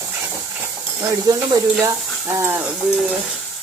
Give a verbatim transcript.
മേടിച്ചുകൊണ്ടും വരില്ല.